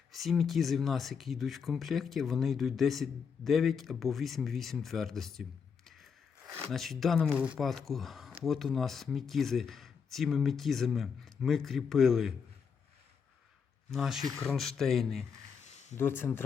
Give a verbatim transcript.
Всі мітізи в нас, які йдуть в комплекті, вони йдуть десять дев'ять або вісім вісім твердості. Значить, в даному випадку, от у нас мітізи. Цими мітізами ми кріпили наші кронштейни до центральної.